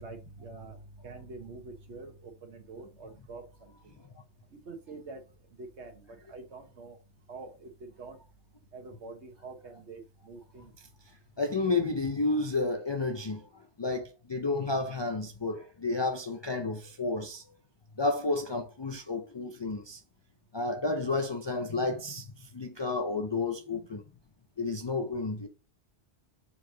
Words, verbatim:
like uh, can they move a chair, open a door, or drop something? People say that they can, but I don't know how. If they don't have a body, how can they move things? I think maybe they use uh, energy, like they don't have hands, but they have some kind of force. That force can push or pull things. Uh, that is why sometimes lights flicker or doors open. It is not wind.